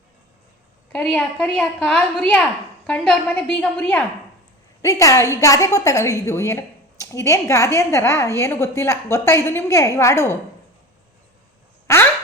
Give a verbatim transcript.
ಕರಿಯ ಕರಿಯ ಕಾಲು ಮುರಿಯ ಕಂಡವ್ರ ಮನೆ ಬೀಗ ಮುರಿಯ ರೀ ಕಾ ಈ ಗಾದೆ ಗೊತ್ತಾಗ ಇದು ಏನು ಇದೇನು ಗಾದೆ ಅಂದಾರ ಏನು ಗೊತ್ತಿಲ್ಲ ಗೊತ್ತಾ ಇದು ನಿಮಗೆ ಈ ಹಾಡು ಆ